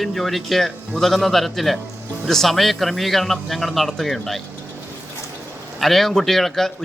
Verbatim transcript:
ജോലിക്ക് ഉതകുന്ന തരത്തിൽ ഒരു സമയ ക്രമീകരണം ഞങ്ങൾ നടത്തുകയുണ്ടായി. അനേകം കുട്ടികൾക്ക്